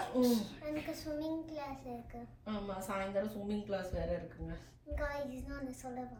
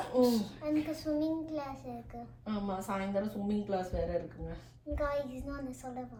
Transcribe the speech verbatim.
எனக்கு swimming class இருக்கு. ஆமா, சாயந்தரம் ஸ்விமிங் கிளாஸ் வேற இருக்குங்க. गाइस நான் சொல்லவா?